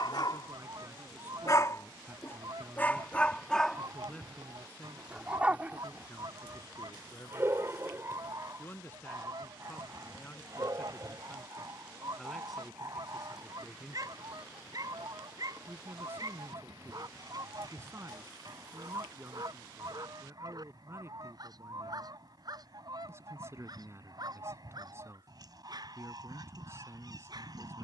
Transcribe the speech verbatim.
Consider the matter, I said to myself. We are going to ascend these